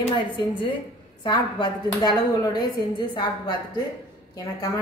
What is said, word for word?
இதே மாதிரி செஞ்சு சாப்பிட்டு பார்த்துட்டு இந்த அளவுகளோடய செஞ்சு சாப்பிட்டு பார்த்துட்டு எனக்கு கமெண்ட்